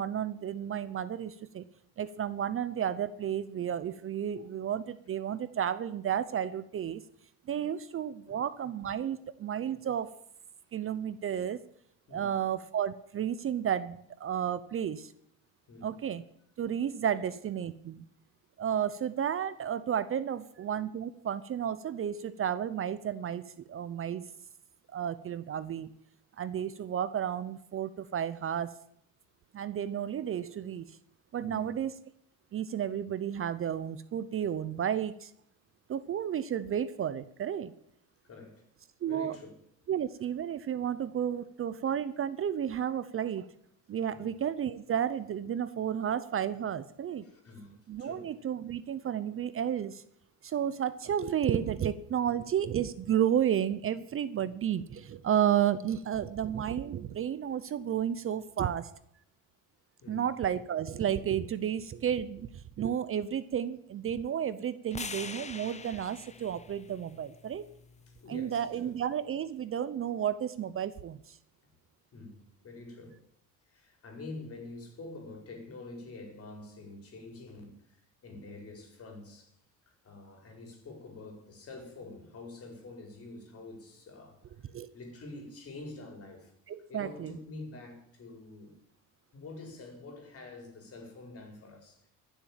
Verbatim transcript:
one on the, my mother used to say, like from one and the other place, we are, if we, we want to, they want to travel in their childhood days, they used to walk a mile miles of kilometers uh, for reaching that uh, place, okay, to reach that destination. Uh, so that uh, to attend of one church function also, they used to travel miles and miles, uh, miles uh, kilometer away, and they used to walk around four to five hours, and then only they used to reach. But nowadays, each and everybody have their own scooty, own bikes, to whom we should wait for it, correct? Correct. Very So true. yes, even if we want to go to a foreign country, we have a flight. We ha- we can reach there in- within a four hours, five hours, correct? No True. need to waiting for anybody else. So such a way the technology is growing. Everybody, uh, n- uh, the mind brain also growing so fast, not like us, like uh, today's kid know everything, they know everything, they know more than us to operate the mobile, correct? In the Yes, in true. their age we don't know what is mobile phones. Very true. I mean, when you spoke about technology advancing, changing in various fronts, uh, and you spoke about the cell phone, how cell phone is used, how it's uh, literally changed our life. You know, Exactly. took me back to what is cell, what has the cell phone done for us?